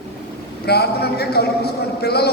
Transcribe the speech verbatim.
ప్రార్థనకే కళ్ళు మూసుకోండి పిల్లలు.